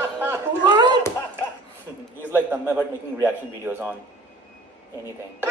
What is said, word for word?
What? He's like Tanmay Bhatt making reaction videos on anything.